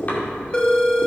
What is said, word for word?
(no speech)